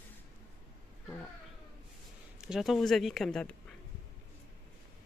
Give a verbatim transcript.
Voilà. J'attends vos avis comme d'hab.